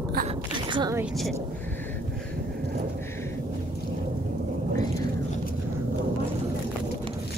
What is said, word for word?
I can't reach it.